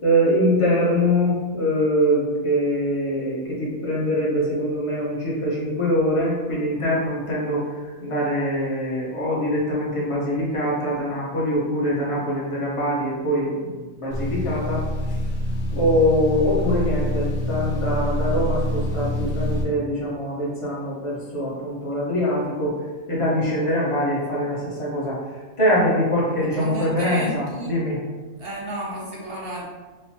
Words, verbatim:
eh, interno eh, che, che ti prenderebbe secondo me un circa cinque ore, quindi interno intendo andare o direttamente in Basilicata da Napoli oppure da Napoli andare a Bari e poi Basilicata o- oppure niente, da, da- da Roma spostarti tramite diciamo Avezzano verso appunto l'Adriatico e da lì scendere a Bari e fare la stessa cosa. Te avevi qualche diciamo Secondo te, preferenza? Dimmi. eh no, queste qua no,